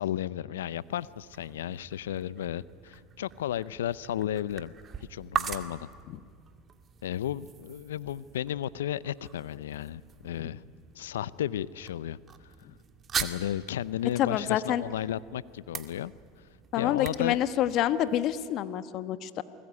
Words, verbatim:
sallayabilirim. Yani yaparsın sen ya, işte şöyledir böyle. Çok kolay bir şeyler sallayabilirim. Hiç umurumda olmadan. E, bu ve bu beni motive etmemeli yani. E, sahte bir şey oluyor. Böyle kendini e, tamam, başkasına zaten onaylatmak gibi oluyor. Tamam da kime da... ne soracağını da bilirsin ama sonuçta.